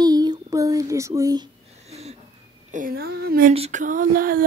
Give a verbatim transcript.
Religiously, and I'm in this car.